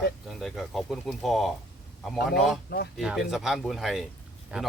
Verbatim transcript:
จังใดก็ขอบคุณคุณพ่ออมรเนาะที่เป็นสะพานบุญให้พี่น้อง